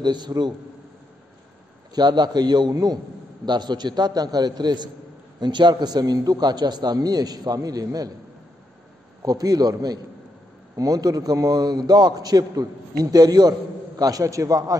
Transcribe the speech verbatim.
de sfrâu, chiar dacă eu nu, dar societatea în care trăiesc încearcă să-mi inducă aceasta mie și familiei mele, copiilor mei, în momentul când mă dau acceptul interior că așa ceva